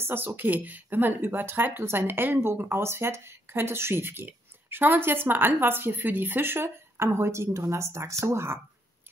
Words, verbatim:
ist das okay. Wenn man übertreibt und seine Ellenbogen ausfährt, könnte es schief gehen. Schauen wir uns jetzt mal an, was wir für die Fische am heutigen Donnerstag so haben.